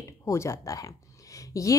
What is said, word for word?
हो जाता है। ये